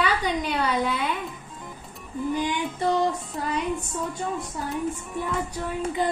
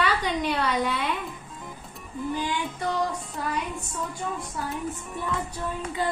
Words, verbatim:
क्या करने वाला है? मैं तो साइंस सोच रहा हूँ, साइंस क्लास ज्वाइन कर